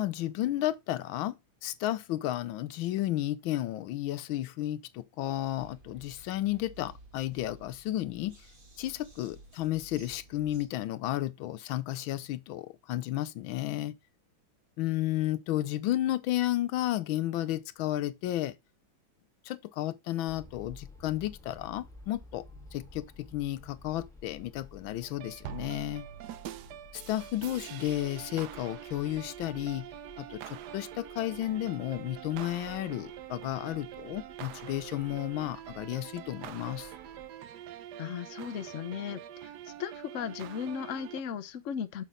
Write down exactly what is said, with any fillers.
まあ、自分だったら、スタッフがあの自由に意見を言いやすい雰囲気とか、あと実際に出たアイデアがすぐに小さく試せる仕組みみたいのがあると参加しやすいと感じますね。うーんと、自分の提案が現場で使われて、ちょっと変わったなぁと実感できたら、もっと積極的に関わってみたくなりそうですよね。スタッフ同士で成果を共有したり、あとちょっとした改善でも認め合える場があると、モチベーションもまあ上がりやすいと思います。ああ、そうですよね。スタッフが自分のアイデアをすぐに試